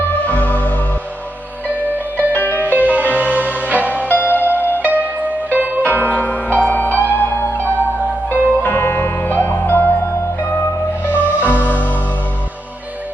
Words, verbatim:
(no speech)